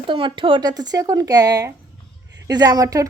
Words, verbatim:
তোমার ঠোঁট এত চেকন কে? এই যে আমার ঠোঁট